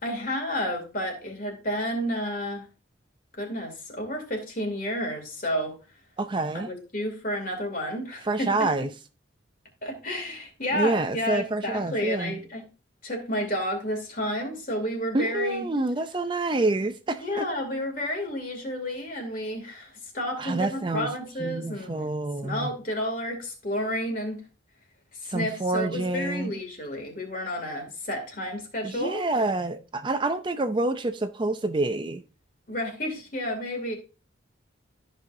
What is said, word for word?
I have, but it had been, uh, goodness, over fifteen years, so I Okay. was due for another one. Fresh eyes. Yeah, Yeah, yeah, so fresh eyes, exactly, and yeah. I I took my dog this time, so we were very Mm, that's so nice. yeah, we were very leisurely, and we stopped Oh, in that different sounds provinces and beautiful. smelt, did all our exploring and Some sniffs, so it was very foraging. leisurely. We weren't on a set time schedule. Yeah, I, I don't think a road trip's supposed to be. Right? Yeah, maybe.